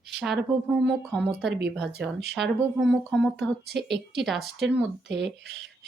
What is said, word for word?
সার্বভৌম ক্ষমতার বিভাজন। সার্বভৌম ক্ষমতা হচ্ছে একটি রাষ্ট্রের মধ্যে